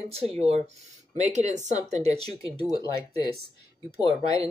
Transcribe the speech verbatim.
into your, make it in something that you can do it like this. You pour it right in.